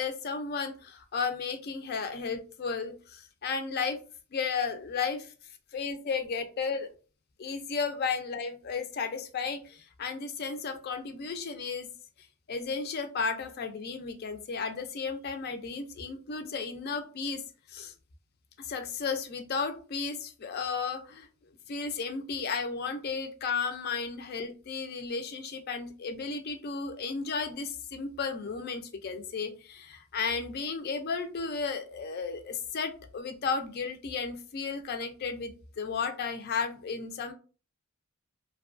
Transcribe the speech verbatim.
there's someone uh, making he- helpful, and life get, life is a getter easier when life is satisfying, and this sense of contribution is essential part of a dream, we can say. At the same time, my dreams includes the inner peace. Success without peace uh, feels empty. I want a calm mind, healthy relationship, and ability to enjoy these simple moments, we can say. And being able to uh, uh, sit without guilty and feel connected with what I have in some